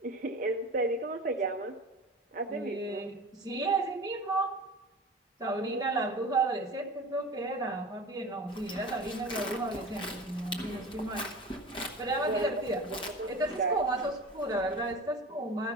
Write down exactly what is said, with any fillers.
¿En serio? ¿Cómo se llama? Así mismo. Eh, sí, ese mismo. Sabrina la bruja adolescente, creo que era, más bien, no, sí, era Sabrina la bruja adolescente, si no, si no estoy mal. Pero era más Bueno, divertida. voy a Esta sí es buscar. como más oscura, ¿verdad? Esta es como más